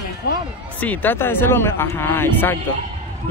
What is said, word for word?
Mejor. Sí, trata de ser lo mejor. Ajá, exacto.